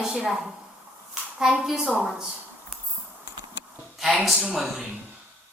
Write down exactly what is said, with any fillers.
फायदेशीर आहे. Thank you so much. Thanks to मधुरी.